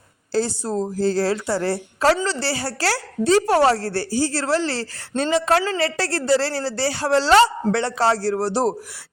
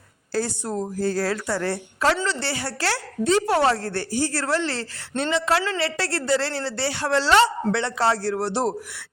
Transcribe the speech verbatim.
ಯೇಸು ಹೀಗೆ ಹೇಳ್ತಾರೆ, ಕಣ್ಣು ದೇಹಕ್ಕೆ ದೀಪವಾಗಿದೆ. ಹೀಗಿರುವಲ್ಲಿ ನಿನ್ನ ಕಣ್ಣು ನೆಟ್ಟಗಿದ್ದರೆ ನಿನ್ನ ದೇಹವೆಲ್ಲ ಬೆಳಕಾಗಿರುವುದು.